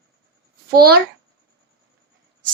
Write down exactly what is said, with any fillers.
four